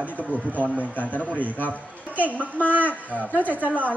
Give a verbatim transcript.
ที่ตำรวจภูธรเมืองกาญจนบุรีครับเก่งมากๆนอกจากจะหล่อ